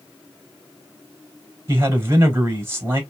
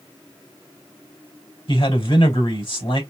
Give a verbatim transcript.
He had a vinegary, slank